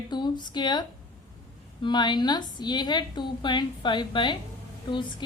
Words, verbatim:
to square minus ये है two point five by two square